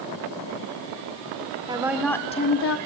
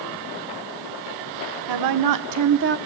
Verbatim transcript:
Have I not turned up?